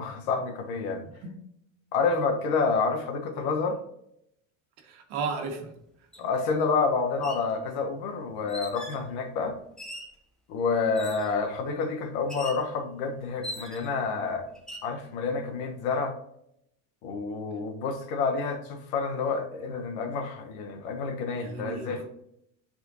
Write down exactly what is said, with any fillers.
صاحبي كافيه يعني. عارف بعد كده، عارف حديقة الأزهر؟ اه عارفها. قسمنا بقى بعضنا على كذا أوبر ورحنا هناك بقى. والحديقة دي كانت أول مرة أروحها بجد، هي كانت مليانة، عارف، مليانة كمية زرع. وبص كده عليها تشوف فعلا اللي هو إيه ده، ده من أجمل ح- يعني من أجمل الجناين، ده جميلة. إزاي.